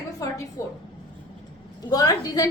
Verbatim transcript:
forty four গলার design